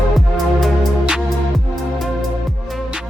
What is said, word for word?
(no speech)